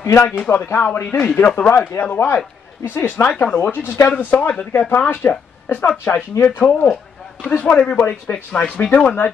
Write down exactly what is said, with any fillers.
You don't get hit by the car, what do you do? You get off the road, get out of the way. You see a snake coming towards you, just go to the side, let it go past you. It's not chasing you at all. But this is what everybody expects snakes to be doing. They